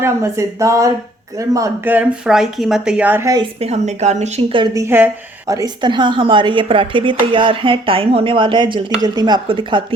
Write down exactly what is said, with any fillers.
मज़ेदार गर्मा गर्म फ्राई कीमा तैयार है। इस पे हमने गार्निशिंग कर दी है और इस तरह हमारे ये पराठे भी तैयार हैं। टाइम होने वाला है, जल्दी जल्दी मैं आपको दिखाती